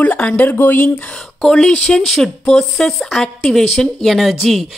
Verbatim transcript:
undergoing collision should possess activation energy.